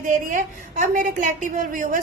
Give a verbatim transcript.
दे रही है। अब मेरे कलेक्टिव और व्यूवर्स